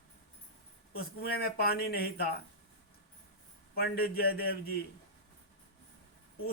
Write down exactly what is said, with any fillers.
उस कुएं में पानी नहीं था। पंडित जयदेव जी